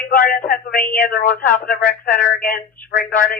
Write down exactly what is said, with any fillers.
Spring Garden, Pennsylvania. They're on top of the rec center again, Spring Garden.